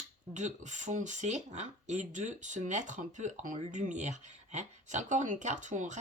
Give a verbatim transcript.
de foncer hein, et de se mettre un peu en lumière. Hein. C'est encore une carte où on